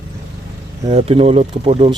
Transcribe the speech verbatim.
Eh, pinulot ko po doon